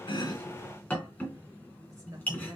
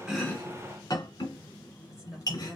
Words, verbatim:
It's nothing.